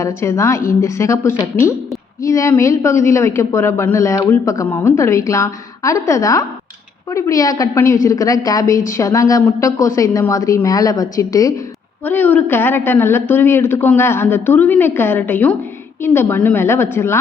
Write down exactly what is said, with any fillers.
அரைச்சது தான் இந்த சிகப்பு சட்னி. இதை மேல் பகுதியில் வைக்க போகிற பன்னில் உள் பக்கமாகவும் தடவிக்கலாம். அடுத்ததாக பொடி பொடியாக கட் பண்ணி வச்சுருக்கிற கேபேஜ், அதாங்க முட்டைக்கோசை இந்த மாதிரி மேலே வச்சுட்டு ஒரே ஒரு கேரட்டை நல்லா துருவி எடுத்துக்கோங்க. அந்த துருவின கேரட்டையும் இந்த பன்னு மேலே வச்சிடலாம்.